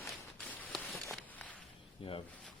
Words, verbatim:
You have